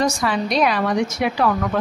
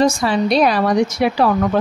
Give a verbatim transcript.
Sunday আর আমাদের ছিল একটা অন্নপ্রাশন